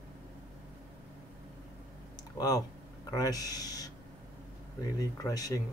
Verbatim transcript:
Wow, crash, really crashing.